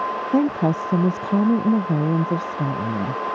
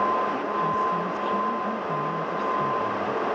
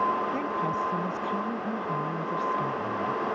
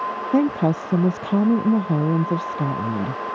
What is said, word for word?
Frank Preston is common in the Highlands of Scotland.